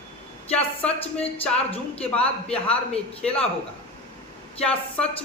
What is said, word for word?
क्या सच में चार जून के बाद बिहार में खेला होगा? क्या सच